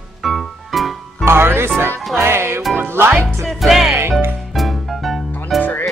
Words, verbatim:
Artists at Play would like to thank